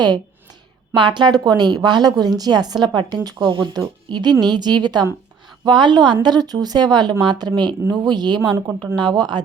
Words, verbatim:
మాట్లాడుకొని వాళ్ళ గురించి అస్సలు పట్టించుకోవద్దు. ఇది నీ జీవితం. వాళ్ళు అందరూ చూసేవాళ్ళు మాత్రమే. నువ్వు ఏమనుకుంటున్నావో అది